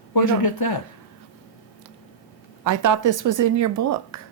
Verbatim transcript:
Where'd you, you get that? I thought this was in your book.